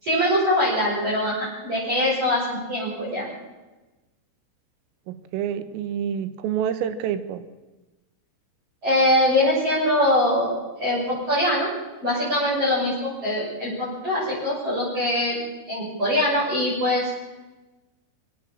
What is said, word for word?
Sí me gusta bailar, pero ajá, dejé eso hace un tiempo ya. Ok, ¿y cómo es el K-pop? Eh, viene siendo eh, pop coreano, básicamente lo mismo que el pop clásico, solo que en coreano, y pues